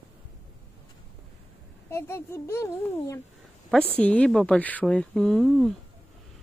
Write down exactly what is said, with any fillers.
Это тебе, мне. Спасибо большое. М-м-м.